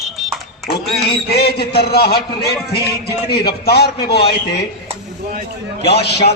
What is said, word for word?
उतनी ही तेज तर्राहट रेट थी जितनी रफ्तार में वो आए थे। क्या